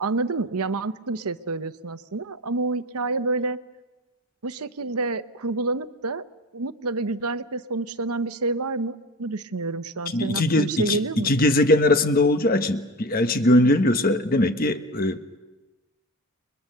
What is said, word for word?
Anladım. Ya mantıklı bir şey söylüyorsun aslında. Ama o hikaye böyle bu şekilde kurgulanıp da umutla ve güzellikle sonuçlanan bir şey var mı? Bunu düşünüyorum şu an. Şimdi Senin iki, aklına bir ge- şey iki, geliyor iki mu? gezegen arasında olacağı için bir elçi gönderiliyorsa demek ki e,